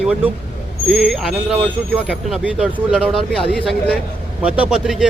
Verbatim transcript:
निवडणूक ही आनंदराव अडसूळ किंवा कॅप्टन अभिजित अडसूळ लढवणार. मी आधीही सांगितले मतपत्रिके